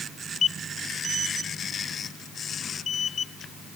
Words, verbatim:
(no speech)